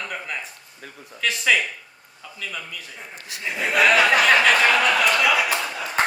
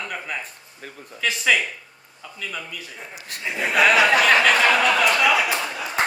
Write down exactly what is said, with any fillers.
रखना है। बिल्कुल सर। किससे? अपनी मम्मी से।